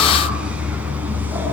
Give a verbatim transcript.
(no speech)